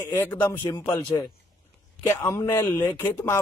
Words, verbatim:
એકદમ સિમ્પલ છે કે અમને લેખિતમાં